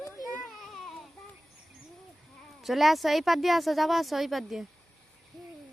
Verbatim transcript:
চলে আসো, এই পার দিয়ে আসো, যাবো, আসো এই পার দিয়ে।